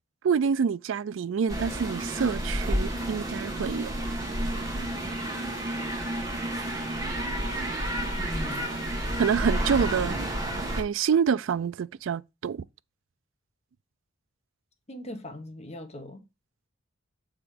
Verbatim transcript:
不一定是你家里面，但是你社区应该会有。可能很旧的，诶，新的房子比较多。新的房子比较多。